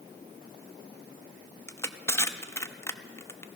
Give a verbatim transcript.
(no speech)